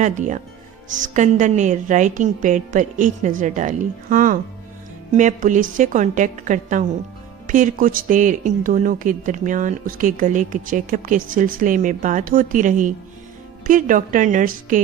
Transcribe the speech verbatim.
दिया। सिकंदर ने writing pad पर एक नज़र डाली। हाँ, मैं पुलिस से कांटेक्ट करता हूँ। फिर कुछ देर इन दोनों के दरमियान उसके गले के चेकअप के सिलसिले में बात होती रही। फिर डॉक्टर नर्स के